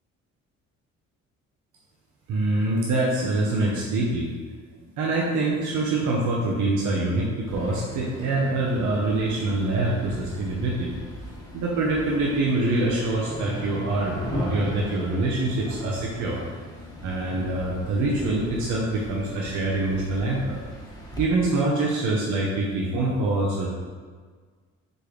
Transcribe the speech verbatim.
Mm, that resonates deeply. And I think social comfort routines are unique because they add a, a relational layer to sustainability. The predictability reassures that you are uh, your, that your relationships are secure, and uh, the ritual itself becomes a shared emotional anchor. Even small gestures like weekly phone calls or